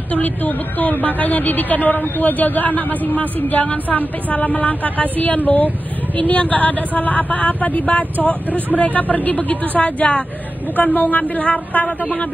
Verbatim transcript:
Betul itu, betul. Makanya didikan orang tua, jaga anak masing-masing, jangan sampai salah melangkah, kasihan loh. Ini yang gak ada salah apa-apa dibacok, terus mereka pergi begitu saja. Bukan mau ngambil harta atau mengambil